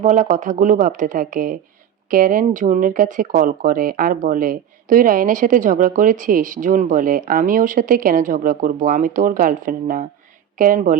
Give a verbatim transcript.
বলা কথাগুলো ভাবতে থাকে। ক্যারেন জুনের কাছে কল করে আর বলে, তুই রায়ানের সাথে ঝগড়া করেছিস? জুন বলে, আমি ওর সাথে কেন ঝগড়া করব, আমি তো ওর গার্লফ্রেন্ড না। ক্যারেন বলে,